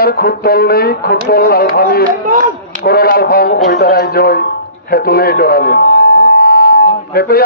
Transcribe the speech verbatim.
খুদল নেই খুদল লালফানি করো লালফাং ওই তারাই জয় হেতু নেই জড়ালে